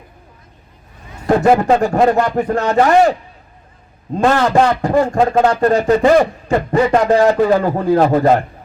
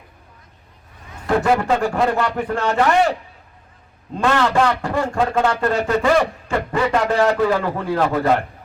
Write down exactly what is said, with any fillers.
तो जब तक घर वापस ना आ जाए माँ बाप फोन खड़खड़ाते रहते थे कि बेटा गया कोई अनहोनी ना हो जाए।